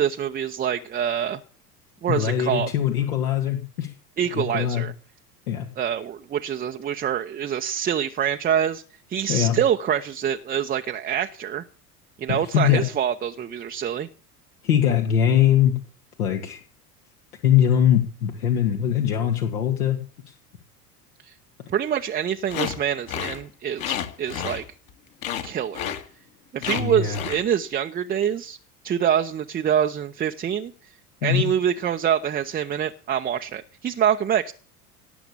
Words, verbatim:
this movie is like, uh, what is Gladiator it called? Two and Equalizer. Equalizer. Yeah. Uh, which is a which are is a silly franchise. He yeah. still crushes it as like an actor. You know, it's not yeah. his fault those movies are silly. He got Game, like Pendulum, him and was it John Travolta? Pretty much anything this man is in is is like killer. If he was yeah. in his younger days, two thousand to two thousand fifteen, mm-hmm. any movie that comes out that has him in it, I'm watching it. He's Malcolm X.